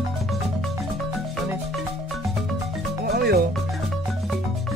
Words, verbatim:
Ano? Ano yun?